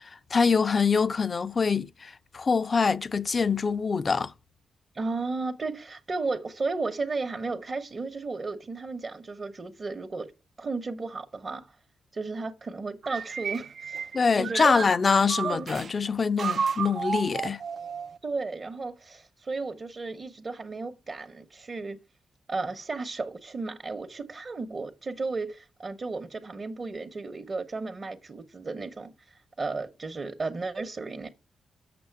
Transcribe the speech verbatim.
它有很有可能会破坏这个建筑物的。啊，对对，我所以我现在也还没有开始，因为就是我有听他们讲，就是说竹子如果控制不好的话，就是它可能会到处就对，是栅栏呐、什么的，就是会弄弄裂。对，然后所以我就是一直都还没有敢去呃下手去买。我去看过，这周围呃就我们这旁边不远就有一个专门卖竹子的那种呃就是呃 nursery 那